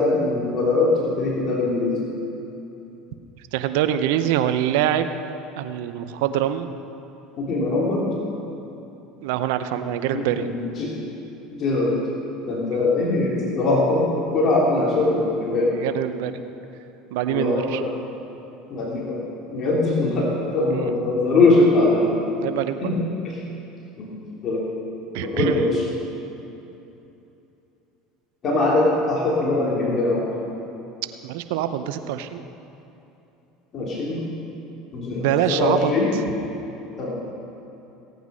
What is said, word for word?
القرارات تبتدي في الدوري الانجليزي. افتتاح الدوري الانجليزي هو اللاعب المخضرم. ممكن يبقى روبوت. لا هو انا عارف عن جاريث بيل. جيرارد. ده انت ايه استغراب الكرة عاملة شغل. جاريث بيل بعدين ميلنر. بعدين بجد ما تهزروش القعدة. عيب عليكم. كم عدد أحرف اللغة الإنجليزية؟ بلاش بالعبط ده ستة وعشرين. عشرين؟ بلاش عبط.